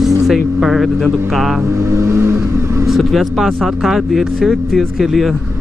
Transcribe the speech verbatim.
sem fardo dentro do carro. Se eu tivesse passado o carro dele, certeza que ele ia